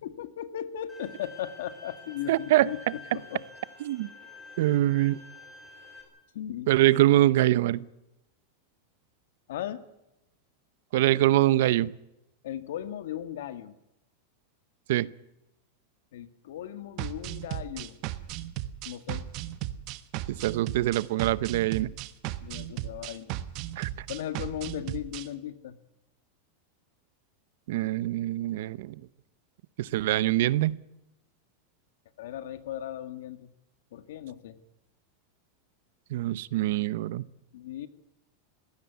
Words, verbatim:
¿Cuál es el colmo de un gallo, Marco? ¿Ah? ¿Cuál es el colmo de un gallo? El colmo de un gallo. Sí. El colmo de un gallo. No sé. Que se asuste y se le ponga la piel de gallina. ¿Cuál es el colmo de un dentista? Eh, que se le dañe un diente. Que trae la raíz cuadrada de un diente. ¿Por qué? No sé. Dios mío, bro. Sí.